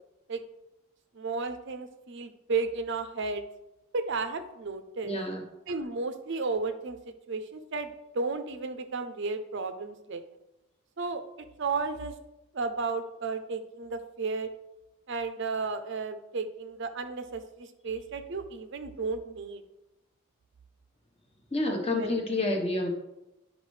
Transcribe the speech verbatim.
Like small things feel big in our heads, but I have noticed Yeah. we mostly overthink situations that don't even become real problems later. So it's all just about uh, taking the fear and uh, uh, taking the unnecessary space that you even don't need. Yeah, completely I agree on.